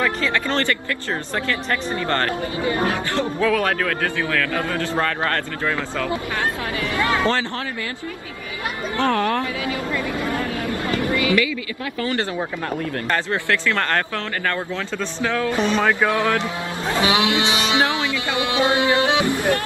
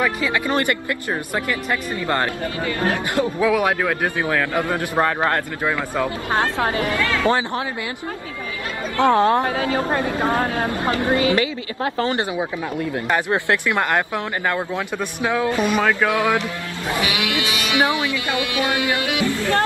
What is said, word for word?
I can't, I can only take pictures, so I can't text anybody. What will I do at Disneyland other than just ride rides and enjoy myself? Pass on it. Oh, and Haunted Mansion? Aww. But then you'll probably be gone, I'm hungry. Maybe. If my phone doesn't work, I'm not leaving. Guys, we were fixing my iPhone and now we're going to the snow. Oh my god. It's snowing in California.